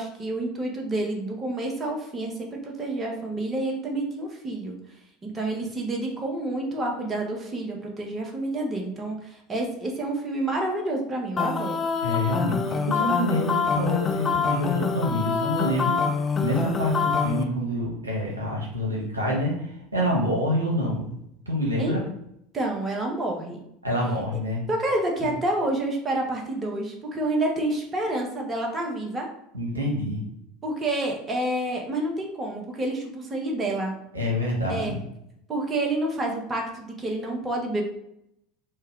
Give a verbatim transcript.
que o intuito dele, do começo ao fim, é sempre proteger a família e ele também tinha um filho. Então ele se dedicou muito a cuidar do filho, a proteger a família dele. Então esse, esse é um filme maravilhoso pra mim, eu adoro. É, a esposa dele cai, né? Ela morre ou não? Tu me lembra? Então, ela morre. Ela morre, né? Tu acredita que até hoje eu espero a parte dois, porque eu ainda tenho esperança dela estar viva. Entendi. Porque, é... mas não tem como, porque ele chupa o sangue dela. É verdade. É, porque ele não faz o pacto de que ele não pode beber